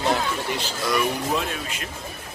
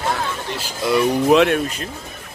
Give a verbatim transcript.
Uh, dat is uh, One Ocean.